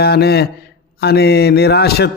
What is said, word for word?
అనే అనే నిరాశ